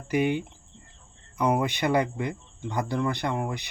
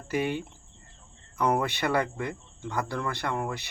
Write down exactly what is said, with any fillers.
রাতেই অমাবস্যা লাগবে, ভাদ্র মাসে অমাবস্যা